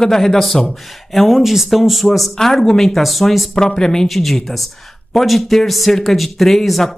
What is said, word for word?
da redação. É onde estão suas argumentações propriamente ditas. Pode ter cerca de três a